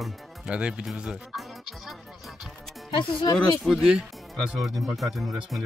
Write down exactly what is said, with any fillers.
Mi-a dat episodul. Hai să sunăm Messi. Nu răspunde. Fraților, din păcate nu răspunde.